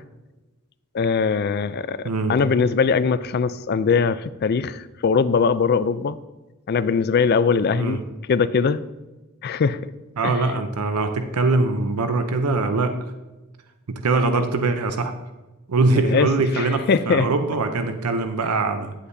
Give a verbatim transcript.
آه، انا امم بالنسبه لي اجمد خمس انديه في التاريخ في اوروبا بقى بره اوروبا. انا بالنسبه لي الاول الاهلي امم كده كده. اه لا، انت لو تتكلم بره كده لا، انت كده غدرت بيا يا صاحبي. قول لي قول لي، خلينا في اوروبا وبعد كده نتكلم بقى على